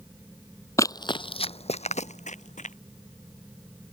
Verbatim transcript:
(no speech)